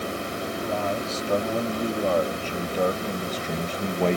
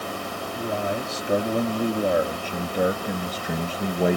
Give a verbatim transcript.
Rise, startlingly large and dark in the strangely white